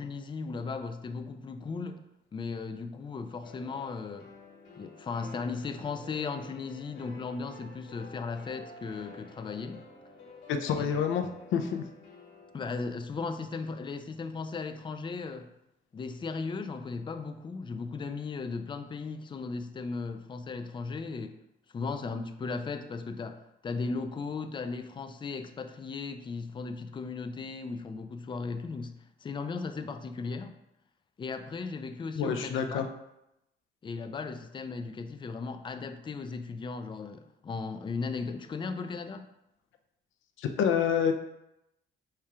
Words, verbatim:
Tunisie où là-bas, bon, c'était beaucoup plus cool, mais euh, du coup, euh, forcément, euh, y- enfin, c'est un lycée français en Tunisie, donc l'ambiance c'est plus euh, faire la fête que, que travailler. Et de Et travailler vraiment. bah, euh, souvent, un système, les systèmes français à l'étranger, euh, des sérieux, j'en connais pas beaucoup. J'ai beaucoup d'amis euh, de plein de pays qui sont dans des systèmes euh, français à l'étranger, et souvent c'est un petit peu la fête parce que t'as, t'as des locaux, t'as les Français expatriés qui se font des petites communautés où ils font beaucoup de soirées et tout, donc c'est c'est une ambiance assez particulière. Et après, j'ai vécu aussi au Ouais, je suis Canada. d'accord. Et là-bas, le système éducatif est vraiment adapté aux étudiants. Genre, euh, en une anecdote. Tu connais un peu le Canada? Euh,